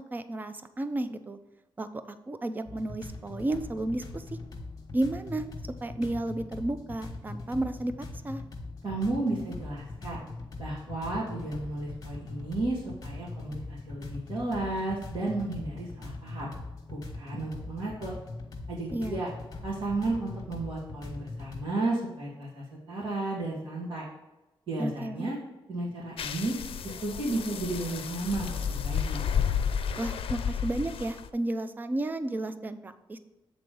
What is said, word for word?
kayak ngerasa aneh gitu waktu aku ajak menulis poin sebelum diskusi. Gimana supaya dia lebih terbuka tanpa merasa dipaksa? Kamu bisa jelaskan bahwa tujuan menulis poin ini supaya komunikasi lebih jelas dan menghindari salah paham, bukan untuk mengatur. Ajak iya. juga pasangan untuk membuat poin bersama supaya terasa setara dan santai. Biasanya okay. dengan cara ini diskusi bisa jadi lebih nyaman. Wah, makasih banyak ya, penjelasannya jelas dan praktis.